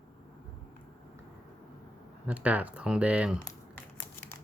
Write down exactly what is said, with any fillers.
หน้ากากทองแดง